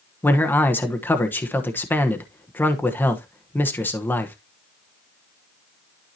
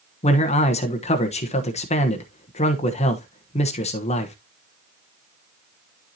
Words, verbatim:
When her eyes had recovered she felt expanded, drunk with health, mistress of life.